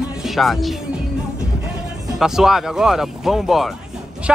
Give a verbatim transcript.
Chat. Tá suave agora? Vamos embora.